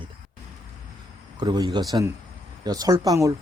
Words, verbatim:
그리고 이것은 솔방울